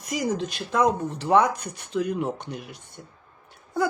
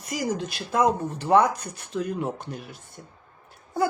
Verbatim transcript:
Ці не дочитав був двадцять сторінок книжечці. Вона